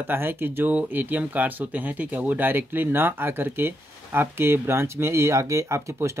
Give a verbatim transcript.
जाता है कि जो एटीएम कार्ड्स होते हैं, ठीक है, वो डायरेक्टली ना आकर के आपके ब्रांच में, ये आगे आपके पोस्ट